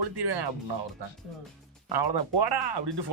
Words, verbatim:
கொளுத்திடுவேன் அப்படின்னா ஒருத்தன், அவ்வளோதான் போடா அப்படின்ட்டு